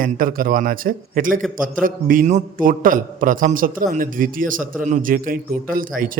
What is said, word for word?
Enter કરવાના છે. એટલે કે પત્રક બીનું ટોટલ પ્રથમ સત્ર અને દ્વિતીય સત્રનું જે કંઈ ટોટલ થાય છે